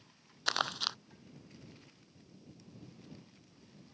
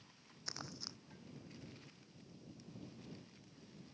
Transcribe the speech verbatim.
(no speech)